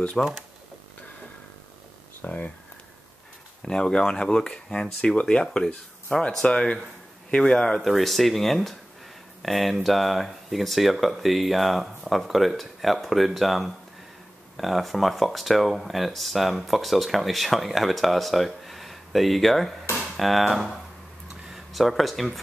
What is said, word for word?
as well. So and now we'll go and have a look and see what the output is. Alright, so here we are at the receiving end, and uh, you can see I've got the uh, I've got it outputted um, uh, from my Foxtel, and it's um, Foxtel's currently showing Avatar, so there you go. Um, so I press info